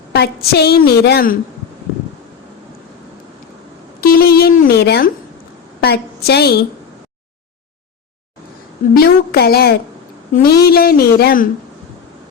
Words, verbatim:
பச்சை நிறம். கிளியின் நிறம் பச்சை. ப்ளூ கலர் நீல நிறம்.